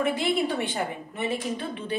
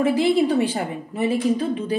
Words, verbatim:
করে দিয়েই কিন্তু মেশাবেন, নইলে কিন্তু দুধের